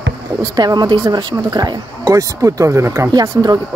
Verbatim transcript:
uspevamo da ih završimo do kraja. Koji si put ovdje na kampu? Ja sam drugi put.